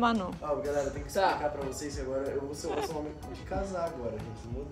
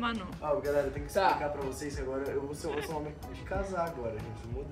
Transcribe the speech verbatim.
Mano. Ah, galera, eu tenho que explicar tá. pra vocês agora. Eu vou ser, eu vou ser um homem de casar agora, gente. Muda.